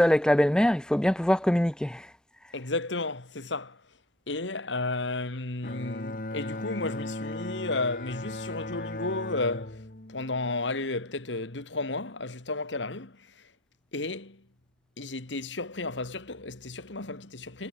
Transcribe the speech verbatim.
avec la belle-mère, il faut bien pouvoir communiquer. Exactement, c'est ça. Et, euh, et du coup, moi, je m'y suis mis, euh, mais juste sur Duolingo euh, pendant, allez, peut-être deux trois mois, juste avant qu'elle arrive. Et j'étais surpris, enfin, surtout, c'était surtout ma femme qui était surprise.